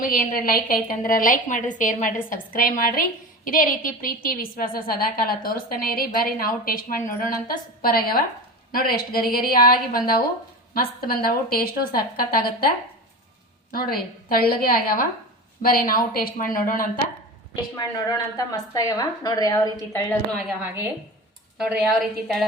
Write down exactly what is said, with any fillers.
ನಿಮಗೆ ಏನಾರ ಲೈಕ್ ಆಯ್ತು ಅಂದ್ರೆ ಲೈಕ್ ಮಾಡಿರಿ, ಶೇರ್ ಮಾಡಿರಿ, ಸಬ್ಸ್ಕ್ರೈಬ್ ಮಾಡಿರಿ. ಇದೇ ರೀತಿ ಪ್ರೀತಿ ವಿಶ್ವಾಸ ಸದಾಕಾಲ ತೋರಿಸ್ತಾನೆ ಇರಿ. ಬರ್ರಿ ನಾವು ಟೇಸ್ಟ್ ಮಾಡಿ ನೋಡೋಣ ಅಂತ. ಸೂಪರ್ ಆಗ್ಯಾವ ನೋಡ್ರಿ, ಎಷ್ಟು ಗರಿ ಗರಿ ಆಗಿ ಬಂದಾವು, ಮಸ್ತ್ ಬಂದಾವು, ಟೇಸ್ಟು ಸಖತ್ತಾಗತ್ತೆ ನೋಡ್ರಿ, ತೆಳ್ಳಗೆ ಆಗ್ಯಾವ. ಬರ್ರಿ ನಾವು ಟೇಸ್ಟ್ ಮಾಡಿ ನೋಡೋಣ ಅಂತ ಟೇಸ್ಟ್ ಮಾಡಿ ನೋಡೋಣ ಅಂತ ಮಸ್ತ್ ಆಗ್ಯಾವ ನೋಡ್ರಿ, ಯಾವ ರೀತಿ ತೆಳ್ಳಗೂ ಆಗ್ಯಾವ. ಹಾಗೆ ನೋಡ್ರಿ ಯಾವ ರೀತಿ ತೆಳ್ಳ